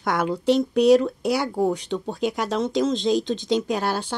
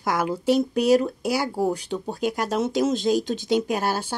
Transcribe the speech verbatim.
falo, tempero é a gosto, porque cada um tem um jeito de temperar a salada.